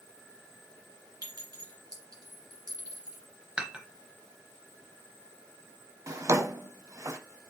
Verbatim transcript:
(no speech)